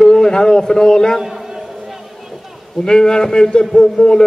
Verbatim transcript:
Den här A-finalen. Och nu är de ute på målet.